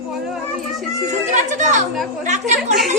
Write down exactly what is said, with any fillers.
বলো আমি এসেছি শুনতে পাচ্ছ তো?